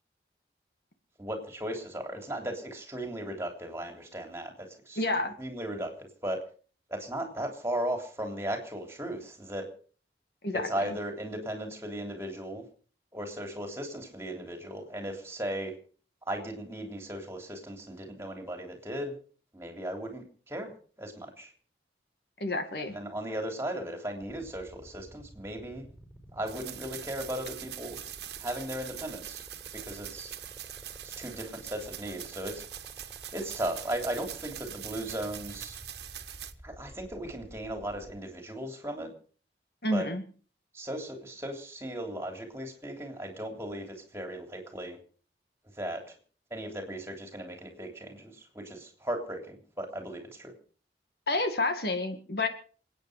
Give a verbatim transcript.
what the choices are. It's not, that's extremely reductive. I understand that. That's extremely yeah. reductive, but that's not that far off from the actual truth that exactly. it's either independence for the individual or social assistance for the individual. And if, say, I didn't need any social assistance and didn't know anybody that did, maybe I wouldn't care as much. Exactly. And on the other side of it, if I needed social assistance, maybe I wouldn't really care about other people having their independence because it's two different sets of needs. So it's it's tough. I, I don't think that the blue zones, I, I think that we can gain a lot as individuals from it, but mm-hmm. soci- sociologically speaking, I don't believe it's very likely that any of that research is going to make any big changes, which is heartbreaking, but I believe it's true. I think it's fascinating, but